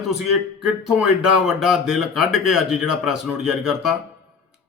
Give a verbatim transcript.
ਤੁਸੀਂ ਇਹ ਕਿੱਥੋਂ ਐਡਾ ਵੱਡਾ ਦਿਲ ਕੱਢ ਕੇ ਅੱਜ ਜਿਹੜਾ ਪ੍ਰੈਸ ਨੋਟ ਜਾਰੀ ਕਰਤਾ।